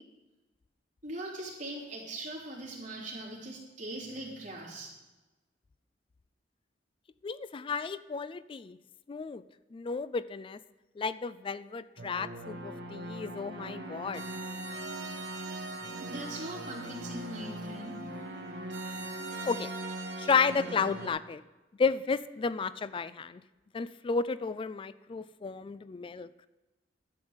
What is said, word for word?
We are just paying extra for this matcha which just tastes like grass. It means high quality, smooth, no bitterness, like the velvet tracksuit of teas. Oh my god. That's so convincing, my friend. Okay, try the cloud latte. They whisk the matcha by hand, then float it over microformed milk.